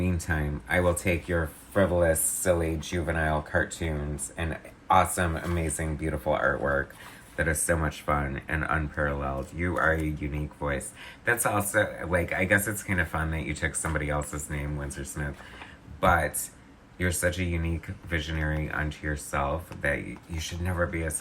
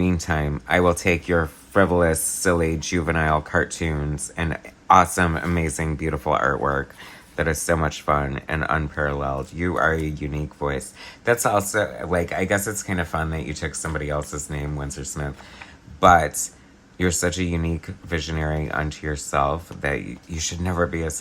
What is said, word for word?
Meantime, I will take your frivolous, silly, juvenile cartoons and awesome, amazing, beautiful artwork that is so much fun and unparalleled. You are a unique voice. That's also, like, I guess it's kind of fun that you took somebody else's name, Windsor Smith, but you're such a unique visionary unto yourself that you should never be a